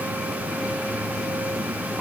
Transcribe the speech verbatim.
(no speech)